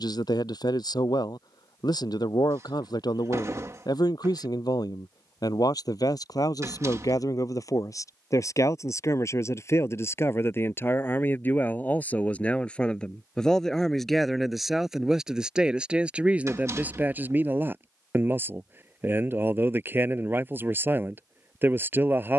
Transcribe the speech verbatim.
that they had defended so well, listened to the roar of conflict on the wind, ever increasing in volume, and watched the vast clouds of smoke gathering over the forest. Their scouts and skirmishers had failed to discover that the entire army of Buell also was now in front of them. With all the armies gathering in the south and west of the state, it stands to reason that them dispatches mean a lot in muscle, and although the cannon and rifles were silent, there was still a